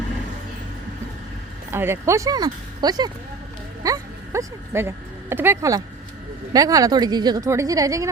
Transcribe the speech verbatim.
ਆ ਜਾ ਖੁਸ਼ ਹੋਣਾ ਖੁਸ਼ ਹੈ ਖੁਸ਼ ਬਹਿ ਜਾ ਇੱਥੇ ਬਹਿ ਖਾ ਲਾ ਬਹਿ ਖਾ ਲਾ ਥੋੜੀ ਜਿਹੀ ਜਦੋਂ ਥੋੜੀ ਜਿਹੀ ਰਹਿ ਜਾਏਗੀ